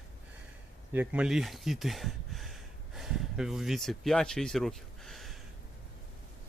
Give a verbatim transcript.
як малі діти в віці п'ять-шість років.